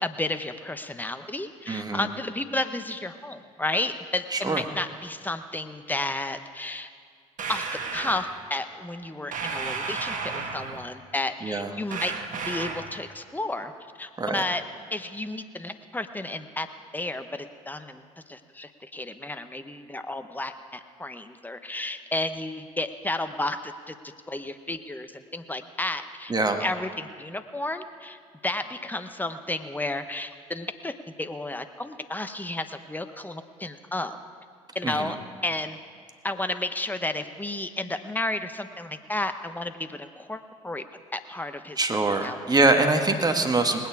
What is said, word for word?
a bit of your personality, um, to Mhm. the people that visit your home, right? But it Sure. might not be something that off the cuff that when you were in a relationship with someone that Yeah. you might be able to explore. Right. But if you meet the next person and that's there, but it's done in such a sophisticated manner, maybe they're all black matte frames or and you get shadow boxes to display your figures and things like that, and Yeah. everything's uniform, that becomes something where the next person they will be like, "Oh my gosh, he has a real collection of," you know? Mhm. And I wanna make sure that if we end up married or something like that, I wanna be able to incorporate p that part of his Sure. personality. Yeah, and I think that's the most impor